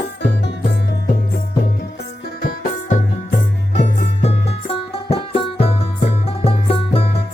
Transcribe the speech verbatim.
(no speech)